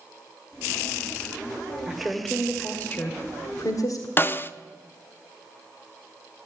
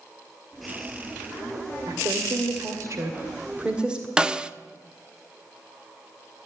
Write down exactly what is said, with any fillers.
After entering the pasture, Princess